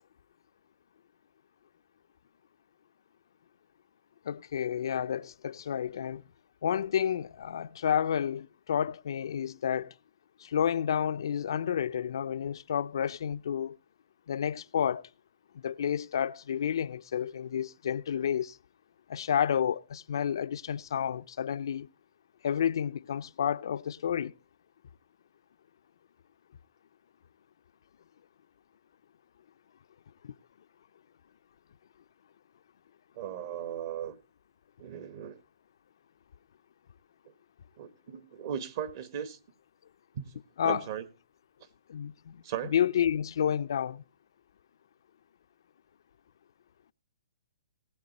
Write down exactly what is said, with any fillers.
Okay, yeah, that's that's right. And one thing uh, travel taught me is that slowing down is underrated. You know, when you stop rushing to the next spot, the place starts revealing itself in these gentle ways. A shadow, a smell, a distant sound. Suddenly, everything becomes part of the story. Uh, mm, which part is this? I'm Uh, sorry. Sorry. Beauty in slowing down.